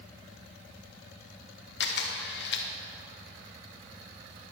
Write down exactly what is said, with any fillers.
(no speech)